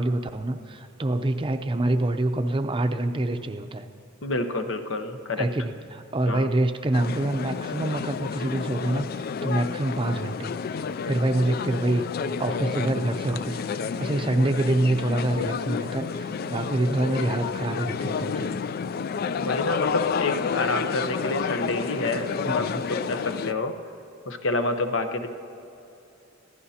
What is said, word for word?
बताऊँ ना, तो अभी क्या है कि हमारी बॉडी को कम से कम आठ घंटे रेस्ट चाहिए होता है बिल्कुल, बिल्कुल, है कि करेक्ट। नहीं? और भाई हाँ, रेस्ट के नाम पे वो मैक्सिमम, मतलब मैं किसी दिन सोचूं ना तो मैक्सिमम पाँच घंटे। फिर भाई मुझे फिर वही ऑफिस से घर, घर से ऑफिस। ऐसे संडे के दिन मुझे थोड़ा सा रिलैक्सिंग लगता है, बाकी दिन तो भाई मेरी हालत खराब हो जाती है करके। वही ना मतलब एक आराम करने के लिए संडे ही है, तुम आराम से कर सकते हो। उसके अलावा तो बाकी दिन